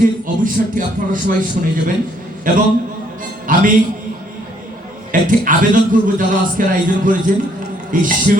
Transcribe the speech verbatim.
অভিশাপটি আপনারা সবাই শুনে যাবেন এবং আমি একটি আবেদন করব যারা আজকের আয়োজন করেছেন এই